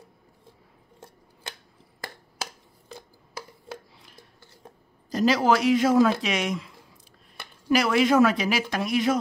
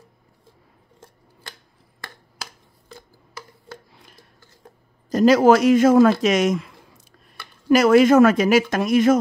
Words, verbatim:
Te ne o i zo na te ne o i zo na te ne tang i zo